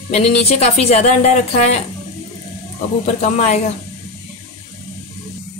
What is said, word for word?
मैंने नीचे काफ़ी ज़्यादा अंडा रखा है, अब ऊपर कम आएगा।